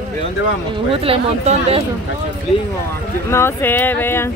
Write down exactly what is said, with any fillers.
¿De dónde vamos? Pues? Un montón de eso. ¿Cachiflín o aquí? No sé, vean.